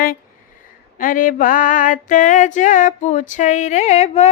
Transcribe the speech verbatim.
अरे बात ज पूछै रे